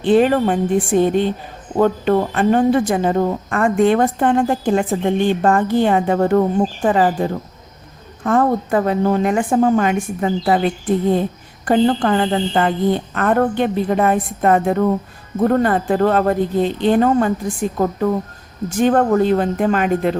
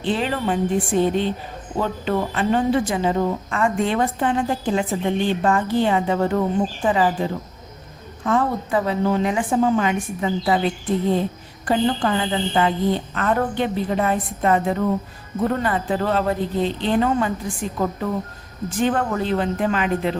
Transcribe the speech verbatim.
ಏಳು ಮಂದಿ ಸೇರಿ ಒಟ್ಟು ಹನ್ನೊಂದು ಜನರು ಆ ದೇವಸ್ಥಾನದ ಕೆಲಸದಲ್ಲಿ ಭಾಗಿಯಾದವರು ಮುಕ್ತರಾದರು. ಆ ಹುತ್ತವನ್ನು ನೆಲಸಮ ಮಾಡಿಸಿದಂಥ ವ್ಯಕ್ತಿಗೆ ಕಣ್ಣು ಕಾಣದಂತಾಗಿ ಆರೋಗ್ಯ ಬಿಗಡಾಯಿಸಿತಾದರೂ ಗುರುನಾಥರು ಅವರಿಗೆ ಏನೋ ಮಂತ್ರಿಸಿಕೊಟ್ಟು ಜೀವ ಉಳಿಯುವಂತೆ ಮಾಡಿದರು.